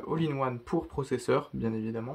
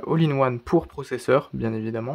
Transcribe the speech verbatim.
all-in-one pour processeur, bien évidemment.